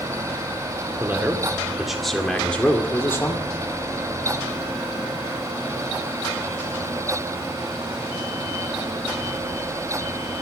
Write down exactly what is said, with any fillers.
the letter, which Sir Magnus wrote, was this one.